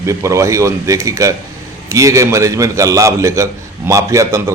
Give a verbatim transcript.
बेपरवाही और अनदेखी का किए गए मैनेजमेंट का लाभ लेकर माफिया तंत्र